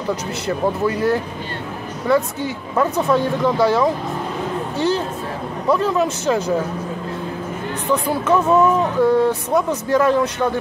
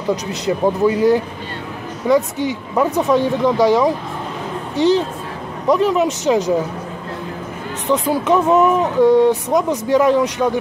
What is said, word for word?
Oczywiście podwójny. Plecki bardzo fajnie wyglądają i powiem Wam szczerze, stosunkowo y, słabo zbierają ślady